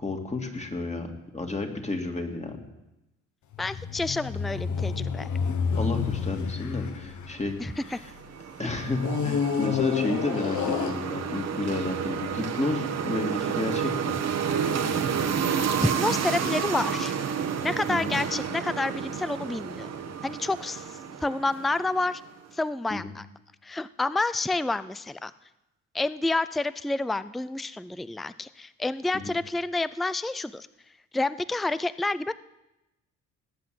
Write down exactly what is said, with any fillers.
Korkunç bir şey o ya. Acayip bir tecrübeydi yani. Ben hiç yaşamadım öyle bir tecrübe. Allah göstermesin de şey mesela şeyi de merak ediyorum. Uykuyla alakalı. Hipnoz mevzusu gerçek. Hipnoz terapileri var. Ne kadar gerçek, ne kadar bilimsel onu bilmiyorum. Hani çok savunanlar da var, savunmayanlar da var. Ama şey var mesela. M D R terapileri var. Duymuşsundur illaki. M D R terapilerinde yapılan şey şudur. R E M'deki hareketler gibi